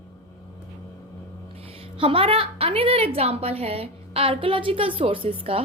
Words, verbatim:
हमारा another example है archaeological sources का।